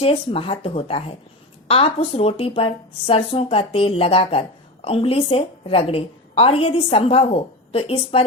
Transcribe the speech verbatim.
विशेष महत्व होता है। आप उस रोटी पर सरसों का तेल लगाकर उंगली से रगड़ें और यदि संभव हो तो इस पर